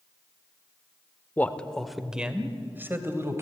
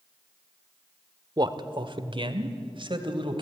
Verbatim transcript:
What, off again? Said the little